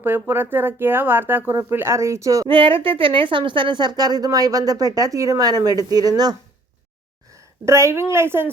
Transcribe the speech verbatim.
പുറത്തിറക്കിയ വാർത്താക്കുറിപ്പിൽ അറിയിച്ചു. നേരത്തെ തന്നെ സംസ്ഥാന സർക്കാർ ഇതുമായി ബന്ധപ്പെട്ട തീരുമാനമെടുത്തിരുന്നു. Driving licence